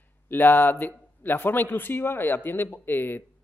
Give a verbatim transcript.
La, de, la forma inclusiva atiende, eh,